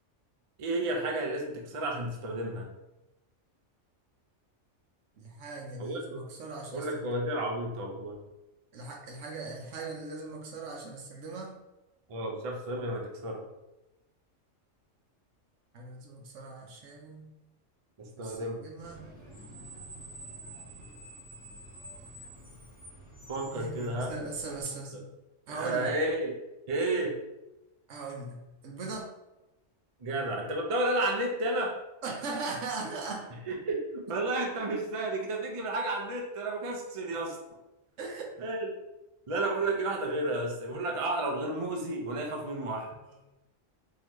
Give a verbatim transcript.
ايه هي الحاجة اللي لازم تكسرها عشان تستخدمها؟ الحاجة اللي لازم والله أكسرها عشان بقول لك أستخدمها. فواتير عبيطة والله. الح... الحاجة الحاجة اللي لازم أكسرها عشان أستخدمها. اه مش عارف تستخدمها لما تكسرها. حاجة لازم أكسرها عشان استخدمها. أستخدمها. فكر كده إيه، ها. استنى استنى استنى استنى. هقول آه، لك ايه ايه. هقول لك البيضة. جدع انت بتدور انا على النت انا. والله انت مش سهل كده بتكتب الحاجة على النت انا بكسل يا اسطى. لا لا بقول لك ايه واحدة غيرها، بس بقول لك عقرب غير مؤذي ولا يخاف منه واحد.